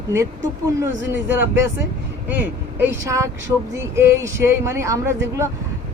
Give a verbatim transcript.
নিত্যপূর্ণ জিনিস যারা বেচে, হ্যাঁ এই শাক সবজি এই সেই, মানে আমরা যেগুলো